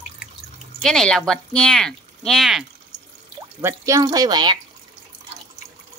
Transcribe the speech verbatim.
Cái này là vịt nha. Nha. Vịt chứ không phải vẹt.